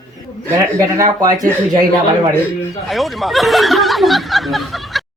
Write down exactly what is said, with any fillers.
বেটাটাও কয়েছে তুই যাই না আমার বাড়ি।